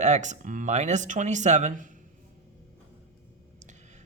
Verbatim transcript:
x minus twenty-seven